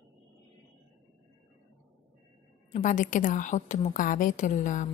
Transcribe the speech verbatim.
وبعد كده هحط مكعبات